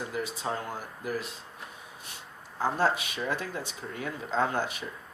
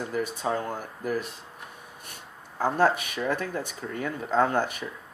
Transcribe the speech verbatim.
And there's Taiwan. There's, I'm not sure. I think that's Korean, but I'm not sure.